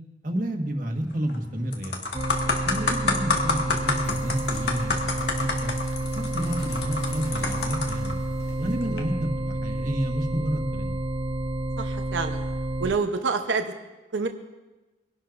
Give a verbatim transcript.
أولاد بيبقى عليه طلب مستمر يعني. غالبًا قيمتها بتبقى حقيقية مش مجرد ترند. صح فعلًا، ولو البطاقة فقدت قيمتها